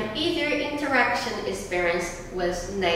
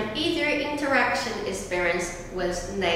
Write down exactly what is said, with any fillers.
If your interaction experience was negative,